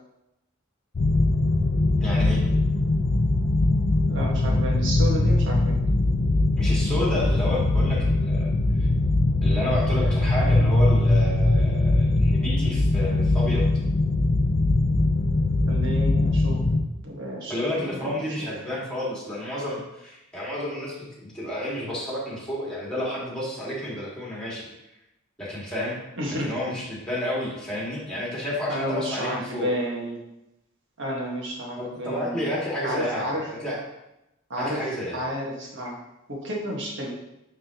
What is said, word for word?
يعني لا مش عارفين السودة دي، مش عارفين. مش السودة اللي هو بقول لك اللي انا بعته لك اخر حاجه، اللي هو ال- النبيتي في في ابيض. خليني اشوف. خلي ماشي. بالك الافرام دي مش هتبان خالص، لان معظم يعني معظم الناس بت- بتبقى ايه مش باصه لك من فوق، يعني ده لو حد باصص عليك من البلكونه ماشي، لكن فاهم، لكن هو مش بتبان قوي فاهمني، يعني انت شايفه عشان انا انت باصص مش عليه من فوق. عجباني، انا مش طب طب هات لي هات لي عجباني. حاجه عارف زيها، عارف هات لي هات لي حاجه عارف زيها. عارف اسمع، وكده مش حلو.